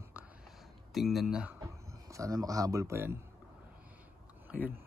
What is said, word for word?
Tingnan na. Sana makahabol pa yan. Ayun.